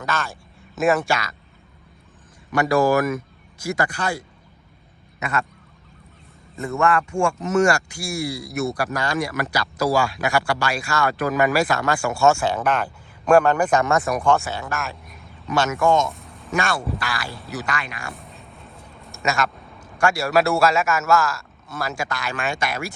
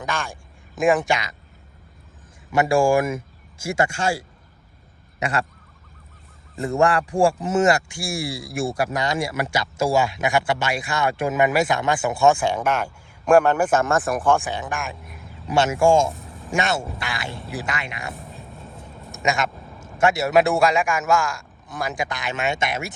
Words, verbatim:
ได้เนื่องจากมันโดนขี้ตะไคร่นะครับหรือว่าพวกเมือกที่อยู่กับน้ำเนี่ยมันจับตัวนะครับกับใบข้าวจนมันไม่สามารถส่งเคราะห์แสงได้เมื่อมันไม่สามารถส่งเคราะห์แสงได้มันก็เน่าตายอยู่ใต้น้ำนะครับก็เดี๋ยวมาดูกันแล้วกันว่ามันจะตายไหมแต่วิ